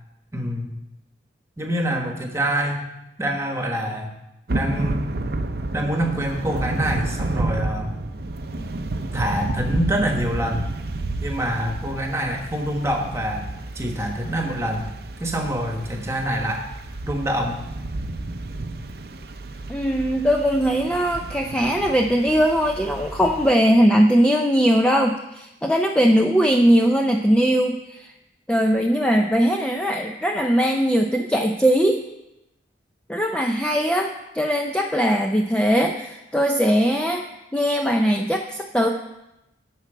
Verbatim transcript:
Ừm, giống như là một chàng trai đang gọi là đang đang muốn làm quen với cô gái này, xong rồi uh, thả thính rất là nhiều lần, nhưng mà cô gái này lại không rung động và chỉ thả thính lại một lần. Cái xong rồi chàng trai này lại rung động. Ừ, tôi cũng thấy nó khá khá là về tình yêu thôi, chứ nó cũng không về hình ảnh tình yêu nhiều đâu. Tôi thấy nó về nữ quyền nhiều hơn là tình yêu. Rồi vậy nhưng mà bài hát này rất là, rất là mang nhiều tính giải trí, nó rất là hay á, cho nên chắc là vì thế tôi sẽ nghe bài này chắc sắp tới